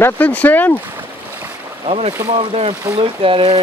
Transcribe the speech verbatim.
Nothing, Sin? I'm gonna come over there and pollute that area.